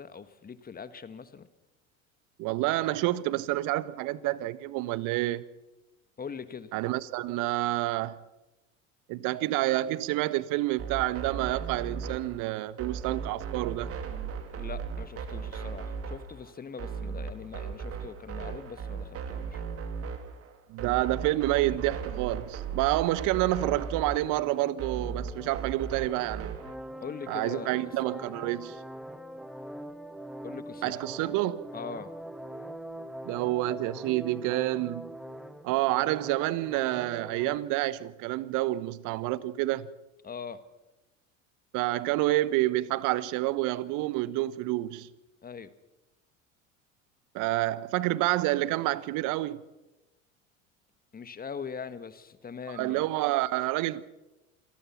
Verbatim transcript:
او ليك في الاكشن مثلا؟ والله انا شفت، بس انا مش عارف الحاجات دي هتعجبهم ولا ايه. قول لي كده. يعني مثلا آه، انت اكيد اكيد سمعت الفيلم بتاع عندما يقع الانسان آه، في مستنقع افكاره ده. لا ما شفتوش الصراحه، شفته في السينما بس ما ده يعني ما يعني شفته كان معروض بس ما دخلتوش. ده ده فيلم ميت ضحك خالص بقى. هو المشكله ان انا فرجتهم عليه مره برضو، بس مش عارف اجيبه تاني بقى يعني. قول لي عايزين كده حاجه جديده ما قصته. اتكررتش. قول لي عايز قصته. قصته؟ اه. دوت يا سيدي كان اه عارف زمان آه، ايام داعش والكلام ده والمستعمرات وكده. اه. فكانوا ايه بي- بيضحكوا على الشباب وياخدوهم ويدوهم فلوس. ايوه. ففاكر بعزة اللي كان مع الكبير قوي، مش قوي يعني بس تمام اللي يعني. هو راجل